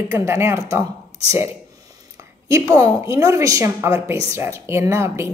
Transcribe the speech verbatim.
இருக்குன்னு தானே அர்த்தம். சரி, இப்போ இன்னொரு விஷயம் அவர் பேசுறார். என்ன அப்படின்னா,